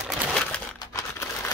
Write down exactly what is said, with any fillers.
(no speech)